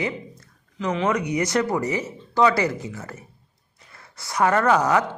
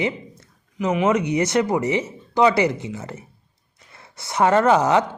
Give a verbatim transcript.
নোঙর গিয়েছে পড়ে তটের কিনারে। সারা রাত